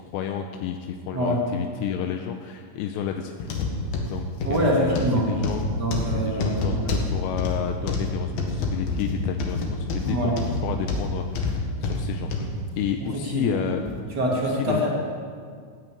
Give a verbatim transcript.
croyants qui, qui font leur ouais. activité religion, et ils ont la discipline. Donc, ouais, effectivement. Des gens, non, des gens donc, pour euh, donner des responsabilités, des tas de responsabilités, ouais. donc il faudra dépendre sur ces gens. Et aussi. Euh, tu as, tu as tout à fait.